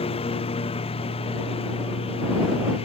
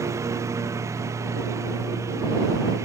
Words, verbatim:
(no speech)